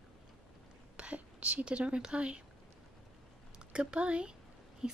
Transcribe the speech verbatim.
But she didn't reply. Goodbye, he